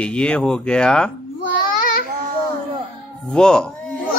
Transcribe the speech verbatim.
ये हो गया वो।